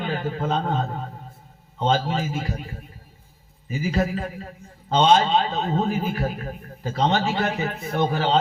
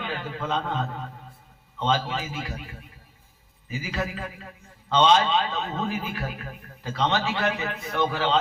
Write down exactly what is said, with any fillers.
फलाना हाल आवाज में नहीं दिखाती नहीं दिखाती आवाज तो वो नहीं दिखाती तो कामा दिखाते तो